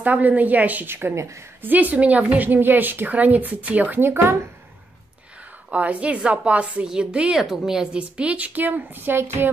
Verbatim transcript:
заставлена ящичками. Здесь у меня в нижнем ящике хранится техника. Здесь запасы еды. Это у меня здесь печки всякие.